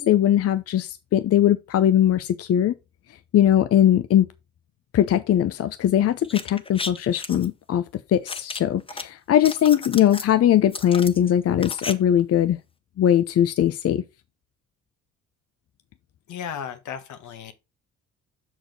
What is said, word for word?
they wouldn't have just been they would've probably been more secure, you know, in in protecting themselves 'cause they had to protect themselves just from off the fist, so, I just think, you know, having a good plan and things like that is a really good way to stay safe. Yeah, definitely.